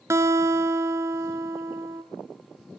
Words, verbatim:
(no speech)